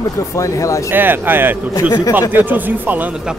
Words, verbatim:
O microfone, relaxa. É, ah, é, o tiozinho fala, tem o tiozinho falando, tá